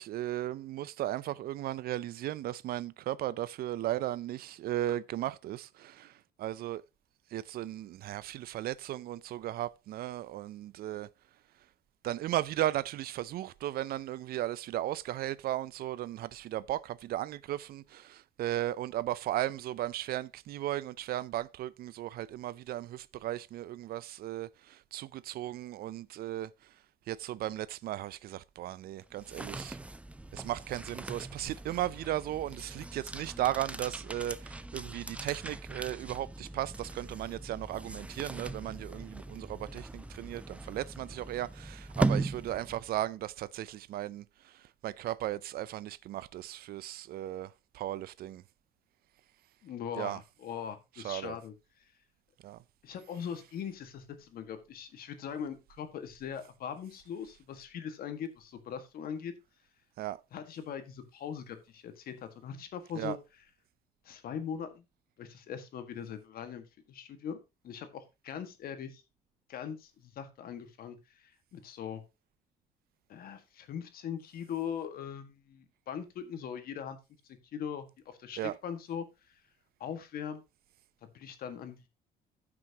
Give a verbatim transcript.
äh, musste einfach irgendwann realisieren, dass mein Körper dafür leider nicht äh, gemacht ist. Also jetzt so in, naja, viele Verletzungen und so gehabt, ne? Und äh, dann immer wieder natürlich versucht, so, wenn dann irgendwie alles wieder ausgeheilt war und so, dann hatte ich wieder Bock, hab wieder angegriffen. Äh, und aber vor allem so beim schweren Kniebeugen und schweren Bankdrücken so halt immer wieder im Hüftbereich mir irgendwas äh, zugezogen und äh, jetzt so beim letzten Mal habe ich gesagt, boah, nee, ganz ehrlich, es macht keinen Sinn. So, es passiert immer wieder so und es liegt jetzt nicht daran, dass äh, irgendwie die Technik äh, überhaupt nicht passt. Das könnte man jetzt ja noch argumentieren, ne? Wenn man hier irgendwie mit unserer Technik trainiert, dann verletzt man sich auch eher. Aber ich würde einfach sagen, dass tatsächlich mein, mein Körper jetzt einfach nicht gemacht ist fürs äh, Powerlifting. Boah, ja, boah, das schade. Ist schade. Ja. Ich habe auch so was Ähnliches das letzte Mal gehabt. Ich, ich würde sagen, mein Körper ist sehr erbarmungslos, was vieles angeht, was so Belastung angeht. Ja. Da hatte ich aber diese Pause gehabt, die ich erzählt hatte. Und da hatte ich mal vor ja. so zwei Monaten, war ich das erste Mal wieder seit langem im Fitnessstudio. Und ich habe auch ganz ehrlich, ganz sachte angefangen mit so äh, fünfzehn Kilo ähm, Bankdrücken, so jede Hand fünfzehn Kilo auf der Schrägbank ja. so aufwärmen. Da bin ich dann an die